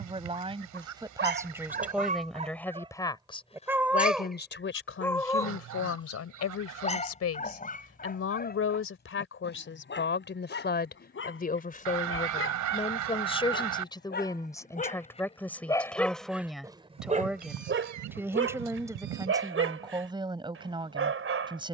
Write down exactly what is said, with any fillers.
were lined with foot passengers toiling under heavy packs, wagons to which clung human forms on every foot of space, and long rows of pack horses bogged in the flood of the overflowing river. Men flung certainty to the winds and trekked recklessly to California, to Oregon, to the hinterland of the country wherein Colville and Okanagan considered